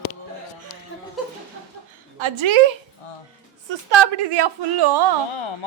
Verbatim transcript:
ಅಜ್ಜಿ ಸುಸ್ತಾಗ್ಬಿಟ್ಟಿದ್ಯಾ ಫುಲ್ಲು?